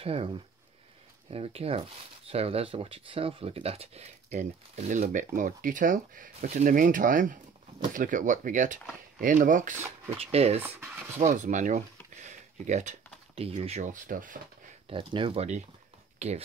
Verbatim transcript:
poem. There we go. So there's the watch itself. We'll look at that in a little bit more detail. But in the meantime, let's look at what we get in the box, which is, as well as the manual, you get the usual stuff that nobody gives.